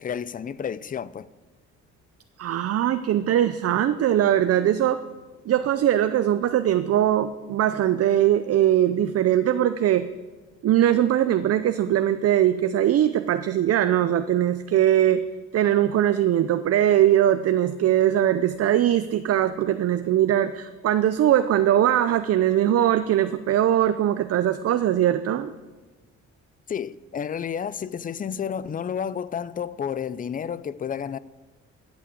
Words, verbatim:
realizar mi predicción, pues. Ay, qué interesante, la verdad, eso yo considero que es un pasatiempo bastante eh, diferente porque no es un pasatiempo en el que simplemente dediques ahí y te parches y ya, no, o sea, tenés que tener un conocimiento previo, tenés que saber de estadísticas, porque tenés que mirar cuándo sube, cuándo baja, quién es mejor, quién le fue peor, como que todas esas cosas, ¿cierto? Sí, en realidad, si te soy sincero, no lo hago tanto por el dinero que pueda ganar